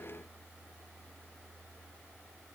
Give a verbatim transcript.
(no speech)